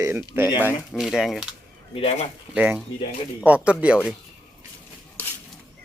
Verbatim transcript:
แตกใบมีแดงอยู่มีแดงป่ะแดงมีแดงก็ดีออกต้นเดียวดิ